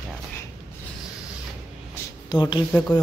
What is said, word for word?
तो होटल पे कोई